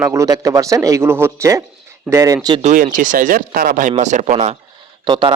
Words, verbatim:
পোনাগুলো দেখতে পাচ্ছেন এইগুলো হচ্ছে দেড় ইঞ্চি দুই ইঞ্চি সাইজের তারা ভাই মাছের পোনা। তো তারা